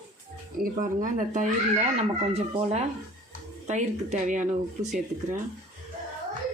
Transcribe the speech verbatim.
இங்கே பாருங்கள், இந்த தயிரில் நம்ம கொஞ்சம் போல் தயிருக்கு தேவையான உப்பு சேர்த்துக்கிறேன்.